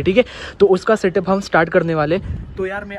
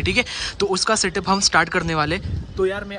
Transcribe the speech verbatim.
ठीक है। तो उसका सेटअप हम स्टार्ट करने वाले। तो यार मैं